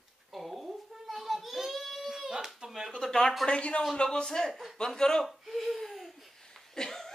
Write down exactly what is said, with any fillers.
नहीं लगी। तो मेरे को तो डांट पड़ेगी ना उन लोगों से। बंद करो।